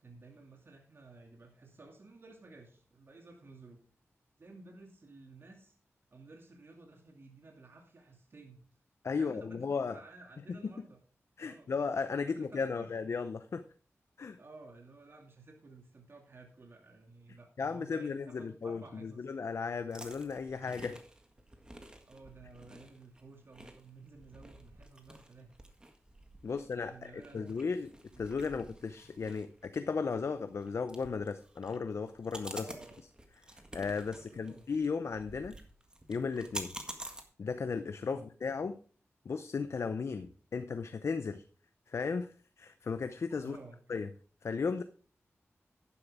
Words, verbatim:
كان دايما مثلا احنا يبقى في حصه مثلا المدرس ما جاش لاي ظرف من الظروف، تلاقي مدرس الماس او مدرس الرياضه داخل بيدينا بالعافيه حصتين. ايوه الكلام ده ما اللي بيحصلش هو معانا عندنا النهارده. اه اللي هو انا جيت مكانه يا ولاد يلا. اه اللي هو لا مش هسيبكم تستمتعوا بحياتكم، لا يعني لا يا عم سيبنا دلوقتي ننزل تاخدوا الحوش، اربع نزلوا حصص. لنا العاب، اعملوا لنا اي حاجه. اه ده ايام الحوش لو بننزل نزود من الحصص ده سلام. بص كنا انا بنعملها. التزويغ التزويغ انا ما كنتش يعني، اكيد طبعا لو هزوغ أبقى بزوغ جوه المدرسه، انا عمري ما زوغت بره المدرسه خالص. آه بس كان اه في يوم عندنا، يوم الاثنين ده كان الاشراف بتاعه. بص انت لو مين انت مش هتنزل، فاهم؟ فما كانش فيه تزويق اه حرفيا فاليوم ده.